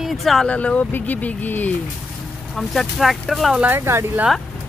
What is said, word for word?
चाललो बिगी बिगी. आमच्या ट्रॅक्टर लावलाय गाडीला